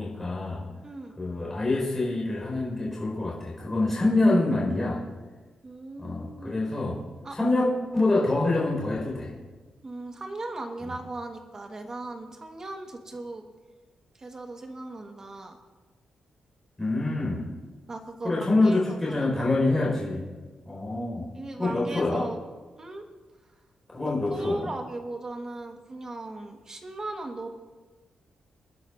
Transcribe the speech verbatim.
그러니까 음. 그 ISA를 하는 게 좋을 것 같아. 그거는 삼 년 만기야. 어, 음. 그래서 아, 삼 년보다 더 하려면 더 해도 돼. 음, 삼 년 만기라고 하니까 내가 한 청년 저축 계좌도 생각난다. 음, 나 그거 그래, 만기에서 청년저축계좌는 봐. 당연히 해야지. 어, 이게 그건 몇 프로야? 만기에서, 응? 그건 몇 몇 프로야? 프로라기보다는 그냥 십만 원 넣,